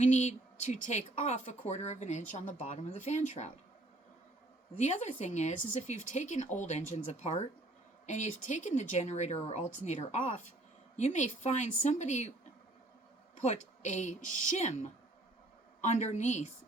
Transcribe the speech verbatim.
we need to take off a quarter of an inch on the bottom of the fan shroud. The other thing is, is if you've taken old engines apart and you've taken the generator or alternator off, you may find somebody put a shim underneath